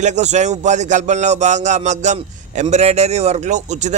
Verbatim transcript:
స్వయం ఉపాధి కల్పనలో భాగంగా మగ్గం ఎంబ్రాయిడరీ వర్క్లో ఉచిత